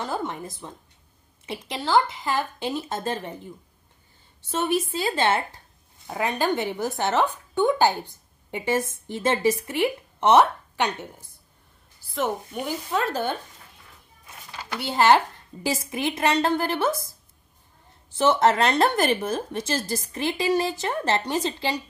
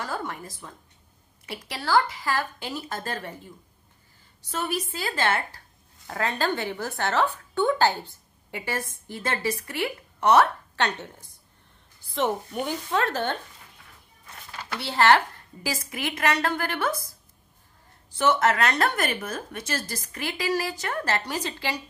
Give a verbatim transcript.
one or minus one. It cannot have any other value. So we say that random variables are of two types. It is either discrete or continuous. So moving further, we have discrete random variables. So a random variable which is discrete in nature, that means it can